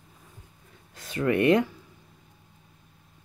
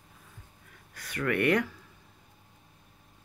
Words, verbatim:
three,